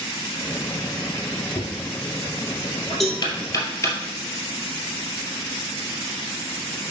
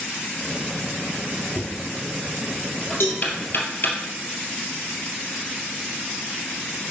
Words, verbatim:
(no speech)